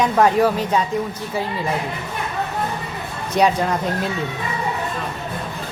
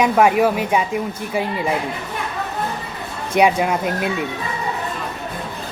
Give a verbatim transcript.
बारियों અમે જાતે ઊંચી કરીને મિલાવી દીધી ચાર જણા થઈને મિલ લીધી